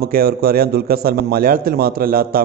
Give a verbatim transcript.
നമുക്ക് ഏവർക്കും അറിയാം, ദുൽഖർ സൽമാൻ മലയാളത്തിൽ മാത്രമല്ല